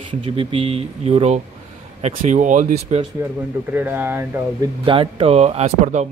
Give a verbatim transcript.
G B P, Euro, X E U, all these pairs we are going to trade, and uh, with that, uh, as per the